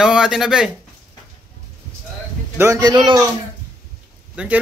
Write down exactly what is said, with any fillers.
Ano ang atin na be? Doon kay Lulong. Doon kay